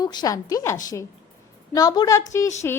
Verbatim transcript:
সুখ শান্তি আসে। নবরাত্রি শেষ